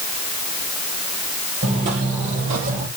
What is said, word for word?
(no speech)